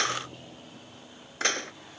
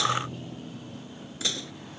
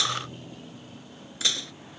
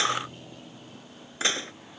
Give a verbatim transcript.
(no speech)